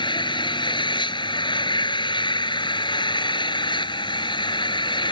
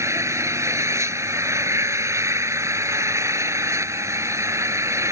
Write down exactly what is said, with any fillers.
(no speech)